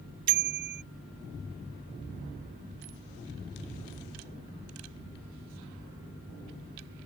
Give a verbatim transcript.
(no speech)